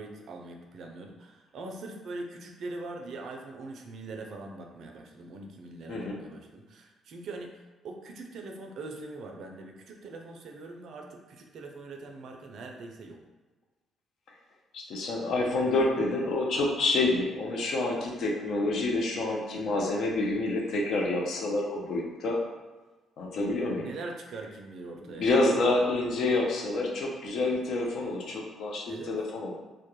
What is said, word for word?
almayı planlıyordum. Ama sırf böyle küçükleri var diye iPhone on üç minilere falan bakmaya başladım. on iki minilere bakmaya başladım. Çünkü hani o küçük telefon özlemi var bende. Bir küçük telefon seviyorum ve artık küçük telefon üreten marka neredeyse yok. İşte sen iPhone dört dedin, o çok şey, onu şu anki teknolojiyle, şu anki malzeme birimiyle tekrar yapsalar o boyutta, anlatabiliyor muyum? Neler çıkar kim bilir ortaya. Biraz daha ince yapsalar çok güzel bir telefon olur, çok kullanışlı bir telefon olur.